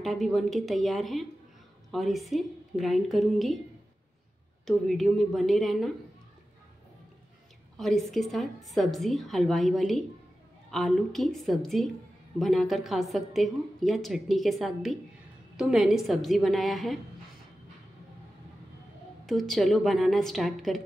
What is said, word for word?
आटा भी बन के तैयार है और इसे ग्राइंड करूँगी, तो वीडियो में बने रहना। और इसके साथ सब्ज़ी हलवाई वाली आलू की सब्ज़ी बनाकर खा सकते हो या चटनी के साथ भी। तो मैंने सब्ज़ी बनाया है, तो चलो बनाना स्टार्ट करते